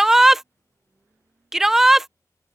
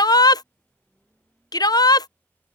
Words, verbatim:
off! Get off!